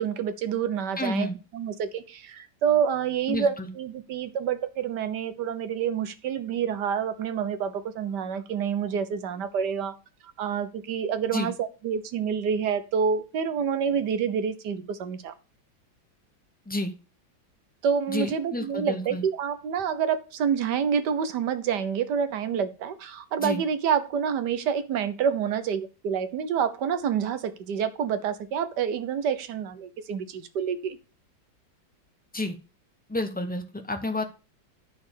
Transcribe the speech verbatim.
उनके बच्चे दूर ना हुँ, जाएँ हुँ। जितना हो सके। तो अ, यही सब बिल्कुल। चीज़ थी तो बट फिर मैंने थोड़ा मेरे लिए मुश्किल भी रहा अपने मम्मी-पापा को समझाना कि नहीं मुझे ऐसे जाना पड़ेगा अ, क्योंकि अगर वहाँ जी। सैलरी अच्छी मिल रही है तो फिर उन्होंने भी धीरे-धीरे इस चीज़ को समझा। जी। तो जी, मुझे बस बिल्कुल, यही लगता है बिल्कुल। कि आप ना अगर आप समझाएँगे तो वो समझ जाएँगे, थोड़ा टाइम लगता है और बाकी जी। देखिए आपको ना हमेशा एक मेंटर होना चाहिए आपकी लाइफ में जो आपको ना समझा सके चीज़ें, आपको बता सके, आप अ, एकदम से एक्शन ना लें किसी भी चीज़ को लेके। जी। बिल्कुल, बिल्कुल। आपने बहुत